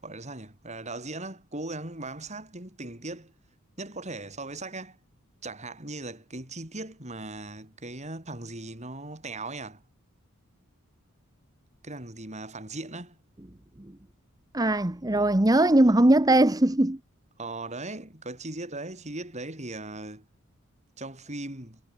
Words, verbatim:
gọi là sao nhỉ, gọi là đạo diễn á, cố gắng bám sát những tình tiết nhất có thể so với sách á. Chẳng hạn như là cái chi tiết mà cái thằng gì nó téo ấy à, cái thằng gì mà phản diện á. À rồi nhớ nhưng mà không nhớ tên. Ờ đấy, có chi tiết đấy, chi tiết đấy thì uh, trong phim